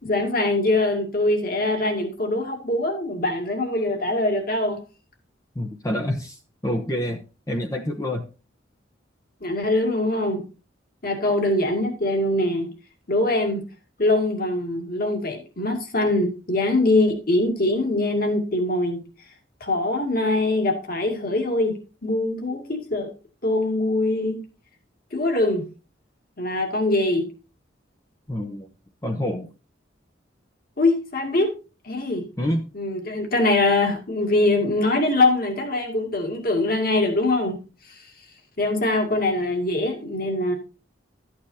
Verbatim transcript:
Sẵn sàng chưa? Tôi sẽ ra những câu đố hóc búa mà bạn sẽ không bao giờ trả lời được đâu. Ừ, thật ạ. Ok, em nhận thách thức luôn. Nhận ra được đúng không? Là câu đơn giản nhất cho em luôn nè. Đố em: lông vàng lông vẹn mắt xanh, dáng đi uyển chuyển nghe nanh tìm mồi. Thỏ nay gặp phải hỡi ôi, muôn thú khiếp sợ tôn nguôi chúa rừng. Là con gì? Ừ, con hổ. Ui sao em biết? Ê, Ừ, ừ, cái cái này là vì nói đến lông là chắc là em cũng tưởng tượng ra ngay được đúng không? Thì không sao, câu này là dễ nên là